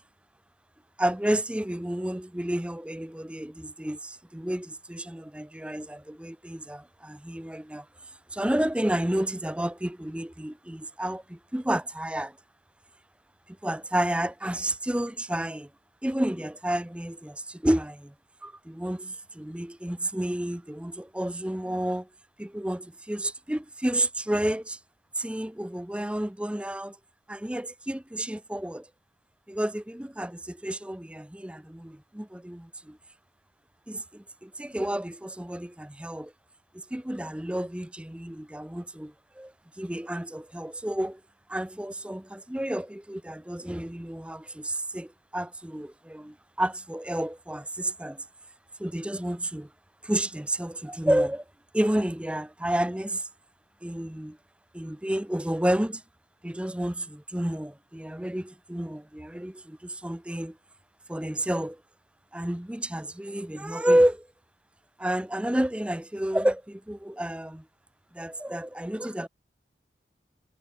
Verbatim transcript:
Aggressive it won't really help anybody these days. The way the situation of Nigeria is and the way things are, are here right now. So another thing I noticed about people lately is how pe- people are tired. People are tired and still trying. Even in their tiredness, they are still trying. They want to make ends meet. They want to hustle more. People want to feel st- people feel stretched, thin, overwhelmed, burnout, and yet keep pushing forward. Because if you look at the situation we are in at the moment, nobody wants to. It's, it, it take a while before somebody can help. It's people that love you genuinely that want to give a hand of help. So, and for some category of people that doesn't really know how to seek, how to um, ask for help, for assistance, so they just want to push themselves to do more, even in their tiredness, in in being overwhelmed. They just want to do more. They are ready to do more. They are ready to do something for themselves, and which has really been helping. And another thing I feel people um, that that I noticed